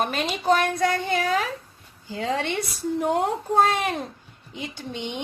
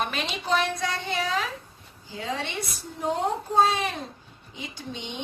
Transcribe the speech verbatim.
How many coins are here? Here is no coin. It means